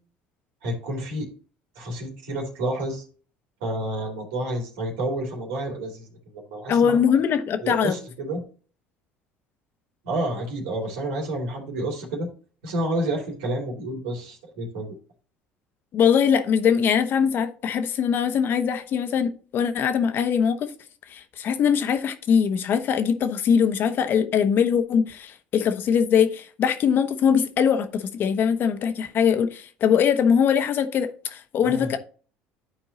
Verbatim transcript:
هيكون في تفاصيل كتيرة تتلاحظ، فالموضوع هيس هيطوّل، فالموضوع هيبقى لذيذ، لكن لمّا هو هاسمع المهم إنك تبقى بيقص بتعرف. كده آه أكيد آه، بس أنا باحس لمّا حد بيقص كده، باحس إن هو عاوز يقفّل كلام وبيقول بس تأدية واجب. والله لأ، مش دايمًا، يعني أنا فعلًا ساعات باحس إن أنا مثلًا عايزة أحكي مثلًا وأنا قاعدة مع أهلي موقف، بس باحس إن أنا مش عارفة أحكيه، مش عارفة أجيب تفاصيله، مش عارفة ال ألِم لهم التفاصيل إزاي، باحكي الموقف وهُم بيسألوا على التفاصيل، يعني فاهم أنت لمّا بتحكي حاجة يقول طب وإيه، طب ما هو ليه حصل كده؟ هو أنا إمم. فاكرة